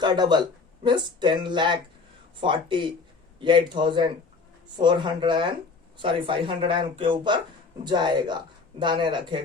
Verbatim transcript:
double means ten lakh forty-eight thousand four hundred and sorry five hundred के ऊपर जाएगा, दाने रखेगा।